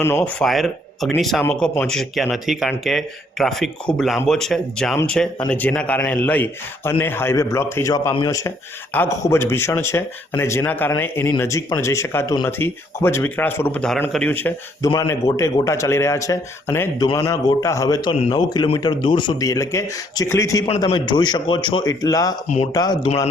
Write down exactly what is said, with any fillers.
No fire અગ્નિશામકો પહોંચી શક્યા નથી કારણ કે ટ્રાફિક ખૂબ લાંબો છે, જામ છે અને જેના કારણે લઈ અને હાઈવે બ્લોક થઈ જવા પામ્યો છે। આગ ખૂબ જ ભીષણ છે અને જેના કારણે એની નજીક પણ જઈ શકાતું નથી, ખૂબ જ વિકરાળ સ્વરૂપ ધારણ કર્યું છે। ધુમાડાને ગોટે ગોટા ચાલી રહ્યા છે અને ધુમાડાના ગોટા હવે તો નવ કિલોમીટર દૂર સુધી એટલે કે ચીખલીથી પણ તમે જોઈ શકો છો એટલા મોટા ધુમાડાના